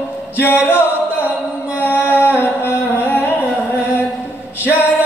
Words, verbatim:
Jaratan